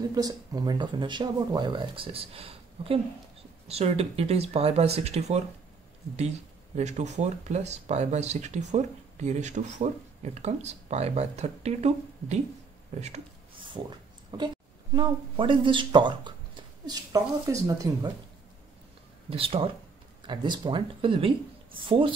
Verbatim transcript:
plus moment of inertia about y-y axis. Okay, so it, it is pi by sixty-four d raised to four plus pi by sixty-four d raised to four. It comes pi by thirty-two d raised to four. Okay, now what is this torque? This torque is nothing but this torque at this point will be force